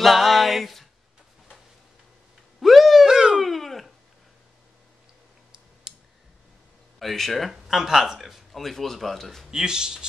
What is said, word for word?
life. Woo! Are you sure? I'm positive. Only fools are positive. You sh